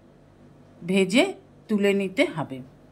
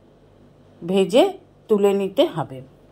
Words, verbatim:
ভেজে তুলে নিতে হবে।